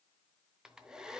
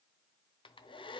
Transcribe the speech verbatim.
(no speech)